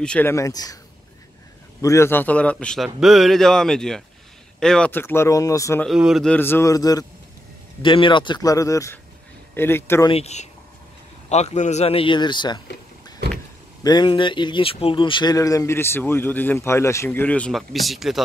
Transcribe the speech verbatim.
üç element. Buraya tahtalar atmışlar. Böyle devam ediyor. Ev atıkları, ondan sonra ıvırdır zıvırdır. Demir atıklarıdır. Elektronik. Aklınıza ne gelirse. Benim de ilginç bulduğum şeylerden birisi buydu. Dedim paylaşayım. Görüyorsun bak, bisiklet